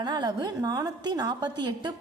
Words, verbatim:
கன அளவு நானூற்றி நாற்பத்தி எட்டு